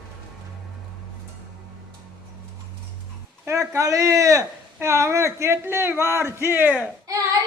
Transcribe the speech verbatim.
એ કાળી, એ હવે કેટલી વાર છે?